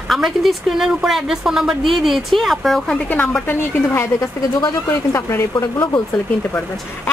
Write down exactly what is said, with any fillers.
আমরা কিন্তু স্ক্রিনের উপরে অ্যাড্রেস ফোন নাম্বার দিয়ে দিয়েছি, আপনারা ওখান থেকে নাম্বারটা নিয়ে কিন্তু ভাইয়াদের কাছ থেকে যোগাযোগ করে কিন্তু আপনারা এই প্রোডাক্টগুলো হোলসেলে কিনতে পারবেন।